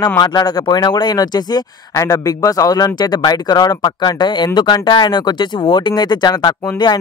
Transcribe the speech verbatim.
మాట్లాడకపోయినా కూడా ఈయన వచ్చేసి అండ్ బిగ్ బాస్ హౌస్ లో నుంచి అయితే బయటకు రావడం పక్క అంటే, ఎందుకంటే ఆయనకు వచ్చేసి ఓటింగ్ అయితే చాలా తక్కువ ఉంది.